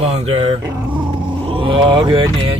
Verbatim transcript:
Bunker. Oh goodness.